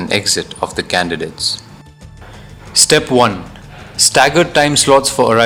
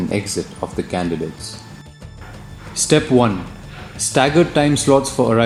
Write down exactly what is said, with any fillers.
and exit of the candidates. Step one. Staggered time slots for arrival.